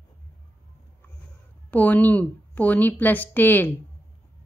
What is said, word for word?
pony, pony plus tail.